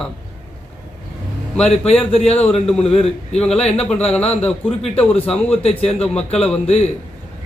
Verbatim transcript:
மாதிரி பெயர் தெரியாத ஒரு ரெண்டு மூணு பேர் இவங்கெல்லாம் என்ன பண்ணுறாங்கன்னா அந்த குறிப்பிட்ட ஒரு சமூகத்தை சேர்ந்த மக்களை வந்து